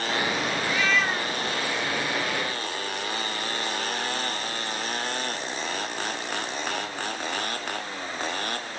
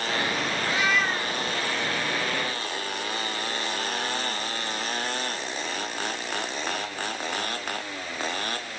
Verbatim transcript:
(no speech)